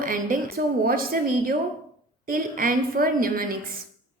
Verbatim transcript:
ending. So watch the video till end for mnemonics.